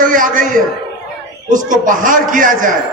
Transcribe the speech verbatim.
हुए आ गई है, उसको बहाल किया जाए।